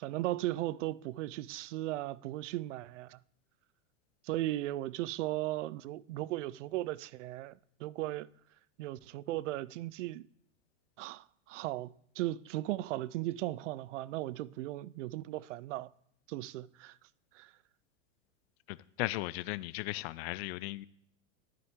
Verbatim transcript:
反正到最后都不会去吃啊，不会去买啊。所以我就说，如如果有足够的钱，如果有足够的经济好，就是足够好的经济状况的话，那我就不用有这么多烦恼，是不是？是的，但是我觉得你这个想的还是有点远，